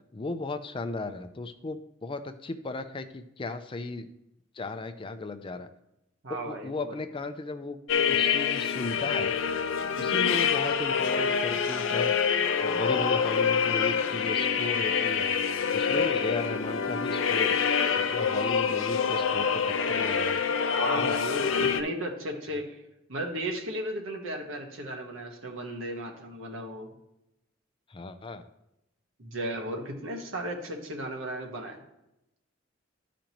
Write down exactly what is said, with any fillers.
वो बहुत शानदार है, तो उसको बहुत अच्छी परख है कि क्या सही जा रहा है, क्या गलत जा रहा है। हाँ तो भाई वो अपने बहुत। कान से जब वो उस चीज़ को सुनता है, उसी में वो बहुत इम्प्रोवाइज करके बहुत बड़ी बड़ी हॉलीवुड मूवीज की जो स्कोर होती है, उसमें भी ए आर रहमान का भी स्कोर मतलब हॉलीवुड मूवीज के स्कोर के टक्कर में रहा है। हाँ और भाई वो कितने ही तो अच्छे अच्छे, मतलब देश के लिए भी कितने प्यारे प्यारे अच्छे गाने बनाए उसने, वंदे मातरम वाला वो, हाँ हाँ, जय, और कितने सारे अच्छे अच्छे गाने बनाए बनाए।